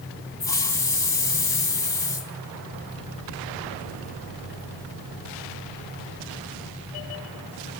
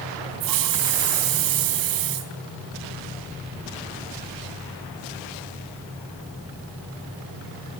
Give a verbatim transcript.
(no speech)